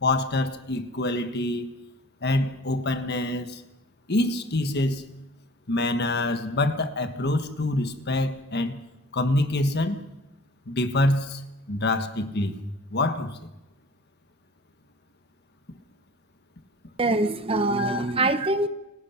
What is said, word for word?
fosters equality and openness. Each teaches manners, but the approach to respect and communication differs drastically. What you say? Yes, uh, I think